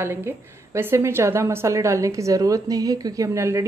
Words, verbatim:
डालेंगे। वैसे में ज़्यादा मसाले डालने की ज़रूरत नहीं है क्योंकि हमने ऑलरेडी